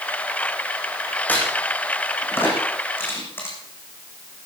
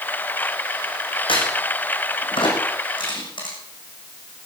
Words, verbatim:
(no speech)